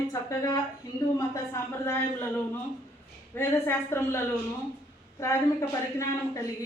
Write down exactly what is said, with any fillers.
చక్కగా హిందూ మత సాంప్రదాయములలోనూ వేద శాస్త్రములలోనూ ప్రాథమిక పరిజ్ఞానం కలిగి